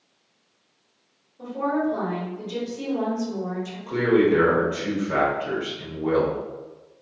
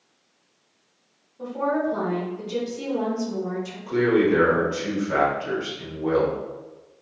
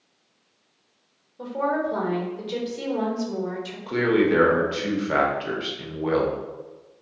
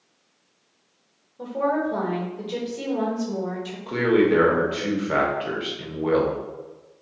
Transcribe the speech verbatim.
Before replying, the gypsy once more turned. Clearly, there are two factors in will.